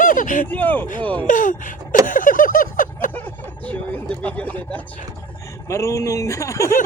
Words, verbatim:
Video! Yo! Show yung the video that touch. Marunong na.